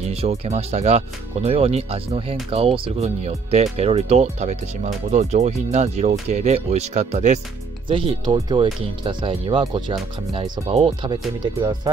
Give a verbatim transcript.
印象を受けましたが、このように味の変化をすることによってペロリと食べてしまうほど上品な二郎系で美味しかったです。ぜひ東京駅に来た際にはこちらの雷そばを食べてみてください。